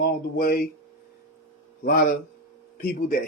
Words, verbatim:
along the way. A lot of people that